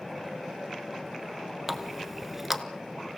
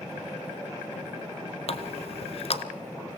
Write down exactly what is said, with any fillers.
(no speech)